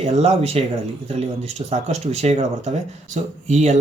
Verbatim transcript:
ಎಲ್ಲ ವಿಷಯಗಳಲ್ಲಿ ಇದರಲ್ಲಿ ಒಂದಿಷ್ಟು ಸಾಕಷ್ಟು ವಿಷಯಗಳು ಬರ್ತವೆ. ಸೊ ಈ ಎಲ್ಲ